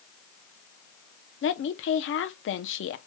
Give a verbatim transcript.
Let me pay half then, she